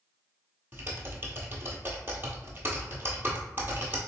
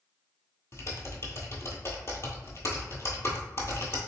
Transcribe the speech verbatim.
(no speech)